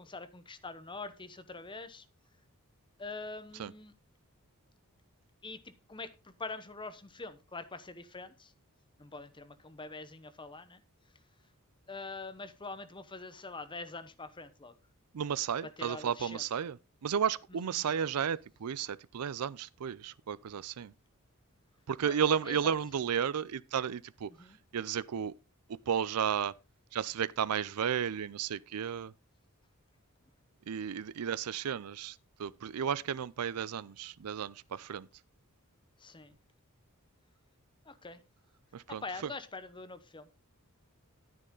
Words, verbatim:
começar a conquistar o norte e isso outra vez. Um, Sim. E tipo, como é que preparamos para o próximo filme? Claro que vai ser diferente. Não podem ter uma, um bebezinho a falar, né? Uh, mas provavelmente vão fazer, sei lá, dez anos para a frente logo. No Massaia? Estás a falar para o Massaia? Mas eu acho que o Massaia já é tipo isso, é tipo dez anos depois, ou qualquer coisa assim. Porque eu lembro-me eu lembro de ler e, estar, e tipo, uhum. ia dizer que o, o Paul já, já se vê que está mais velho e não sei o quê. E, e, e dessas cenas. Eu acho que é mesmo para aí dez anos, dez anos para a frente. Sim. Ok. Mas pronto. Ah, pá, foi... Estou à espera do novo filme.